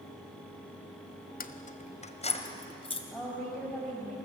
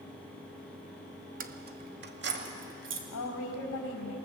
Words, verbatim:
Okay,